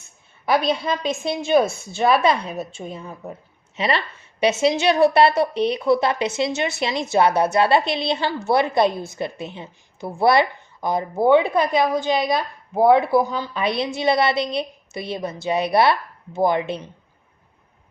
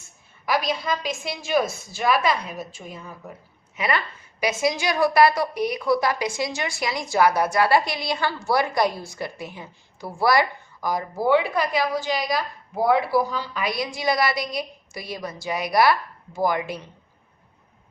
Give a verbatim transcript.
अब यहाँ पैसेंजर्स ज़्यादा है बच्चों यहाँ पर, है ना। पैसेंजर होता तो एक होता, पैसेंजर्स यानी ज़्यादा, ज़्यादा के लिए हम वर का यूज़ करते हैं, तो वर। और बोर्ड का क्या हो जाएगा, बोर्ड को हम आई एन जी लगा देंगे तो ये बन जाएगा बोर्डिंग।